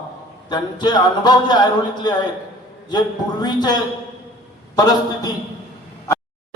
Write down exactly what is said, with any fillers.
त्यांचे अनुभव जे ऐरोलीतले आहेत, जे पूर्वीचे परिस्थिती